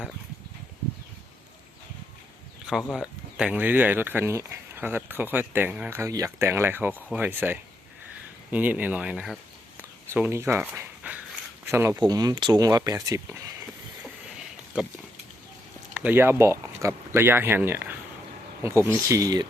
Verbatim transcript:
เขาก็แต่งเรื่อยๆรถคันนี้เขาก็ค่อยๆแต่งนะเขาอยากแต่งอะไรเขาค่อยๆใส่นิดๆหน่อยๆนะครับทรงนี้ก็สำหรับผมสูงร้อยแปดสิบกับระยะเบาะกับระยะแฮนด์เนี่ยของผมขี่